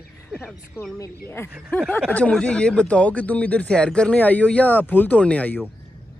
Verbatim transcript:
अब सुकून मिल गया। अच्छा मुझे ये बताओ कि तुम इधर सैर करने आई हो या फूल तोड़ने आई हो?